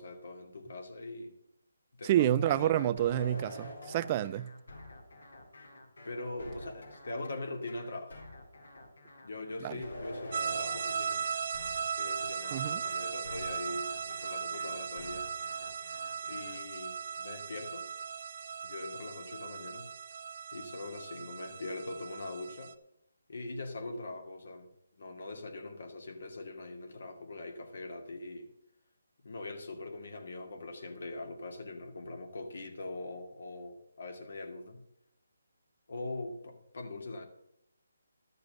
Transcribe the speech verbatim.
sea, estás en tu casa y te Sí, es un trabajo conectas. remoto desde mi casa. Exactamente. Pero, o sea, te hago también rutina de trabajo. Yo, yo sí, Dale. yo sí tengo trabajo de oficina, que sería más Ujú. también yo estoy ahí con la computadora todo el día. Y me despierto, yo entro a las ocho de la mañana y salgo a las cinco, me despierto, tomo una ducha y, y ya salgo al trabajo. O sea, no, no desayuno en casa, siempre desayuno ahí en el trabajo porque hay café gratis y me voy al súper con mis amigos a comprar siempre algo para desayunar. Compramos coquito o, o a veces media luna o pa- pan dulce también.